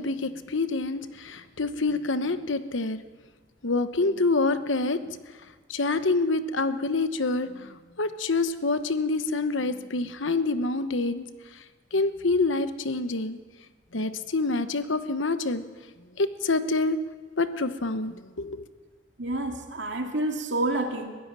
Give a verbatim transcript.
big experience to feel connected there. Walking through orchards, chatting with a villager, or just watching the sunrise behind the mountains can feel life changing. That's the magic of Himachal. It's subtle but profound. Yes, I feel so lucky